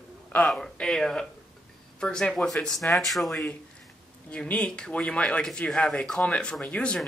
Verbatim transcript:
uh, a, uh, for example, if it's naturally unique, well, you might, like if you have a comment from a user